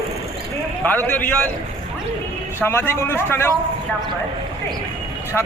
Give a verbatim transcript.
ভারতীয় রিয়াল সামাজিক অনুষ্ঠানেও